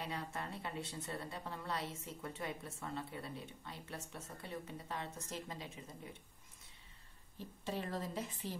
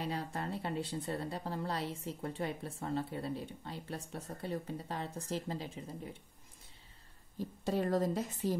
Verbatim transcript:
അതിനകത്താണ് ഈ കണ്ടീഷൻസ് എഴുതേണ്ടത്. അപ്പോൾ നമ്മൾ I is equal to I plus one ഒക്കെ എഴുതേണ്ടി വരും. ഐ പ്ലസ് പ്ലസ് ഒക്കെ ലൂപ്പിന്റെ താഴത്തെ സ്റ്റേറ്റ്മെന്റ് ആയിട്ട് എഴുതേണ്ടി വരും. ഇത്രയുള്ളതിന്റെ സി